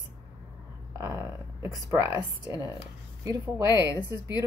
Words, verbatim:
uh, expressed in a beautiful way. This is beautiful.